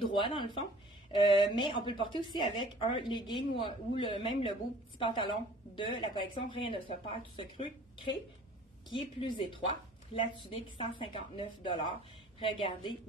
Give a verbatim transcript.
droit dans le fond. Euh, mais on peut le porter aussi avec un legging ou, ou le, même le beau petit pantalon de la collection Rien ne se perd, tout se crée, qui est plus étroit. La tunique, cent cinquante-neuf dollars. Regardez